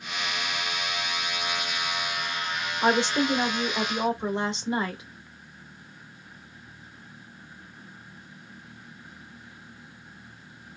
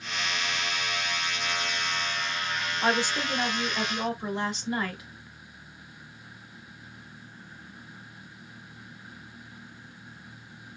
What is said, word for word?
I was thinking of you at the opera last night.